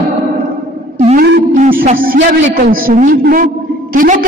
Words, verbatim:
y un insaciable consumismo que no